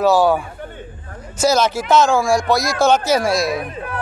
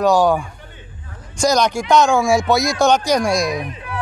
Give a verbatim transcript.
Se la quitaron, el pollito la tiene.